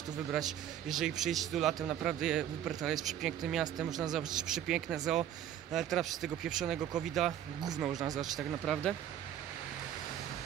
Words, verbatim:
tu wybrać, jeżeli przyjść tu latem. Naprawdę Wuppertal jest przepięknym miastem, można zobaczyć przepiękne zoo, ale teraz przez tego pieprzonego kowida gówno można zobaczyć tak naprawdę.